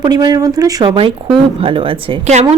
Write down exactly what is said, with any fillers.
পরিবারের বন্ধুরা সবাই খুব ভালো আছে। কেমন